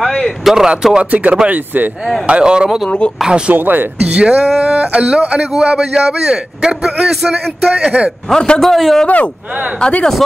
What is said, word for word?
درعته واتي قربعيسه أي أورمض نلقو حسوق ضيه يا الله أنا جواب جابيه قربعيسه أنت إهد هرتقو يابو أديك